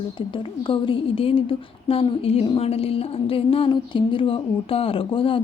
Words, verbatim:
ಹೇಳುತ್ತಿದ್ದರು. ಗೌರಿ, ಇದೇನಿದು? ನಾನು ಏನು ಮಾಡಲಿಲ್ಲ ಅಂದರೆ ನಾನು ತಿಂದಿರುವ ಊಟ ಅರಗೋದಾದರೂ